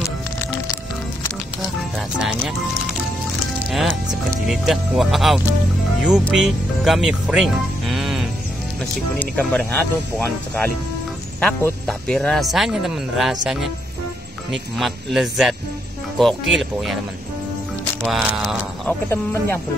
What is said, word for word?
Rasanya nah seperti ini dah. Wow, Yupi Gummy Frink. Hmm, meskipun ini gambarnya aduh bukan sekali takut, tapi rasanya teman, rasanya nikmat, lezat, gokil pokoknya teman. Wow, oke teman yang